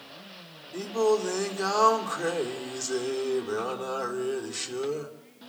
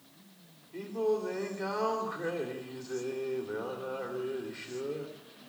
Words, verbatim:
People think I'm crazy, but I'm not really sure.